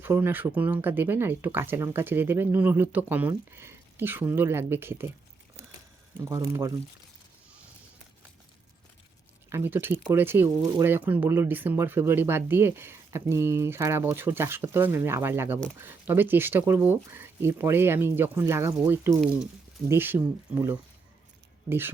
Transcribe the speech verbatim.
ফোড়ন আর শুকনো লঙ্কা দেবেন, আর একটু কাঁচা লঙ্কা চিড়ে দেবেন। নুন হলুদ তো কমন, কি সুন্দর লাগবে খেতে গরম গরম। আমি তো ঠিক করেছি, ওরা যখন বললো ডিসেম্বর ফেব্রুয়ারি বাদ দিয়ে আপনি সারা বছর চাষ করতে পারবেন, আমি আবার লাগাবো। তবে চেষ্টা করব এরপরে আমি যখন লাগাবো একটু দেশি মূলো, দেশি